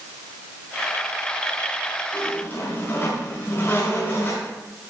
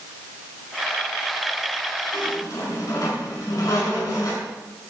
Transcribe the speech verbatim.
(no speech)